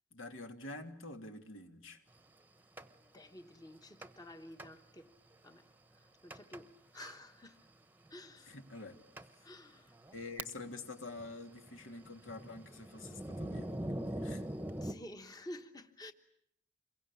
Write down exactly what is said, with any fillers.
Dario Argento o David Lynch? David Lynch tutta la vita, che vabbè, non c'è più. Vabbè. E sarebbe stata difficile incontrarlo anche se fosse stato vivo. Quindi... Sì.